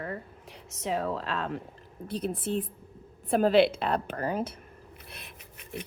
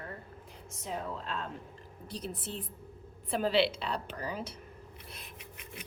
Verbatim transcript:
So um, you can see some of it uh, burned. If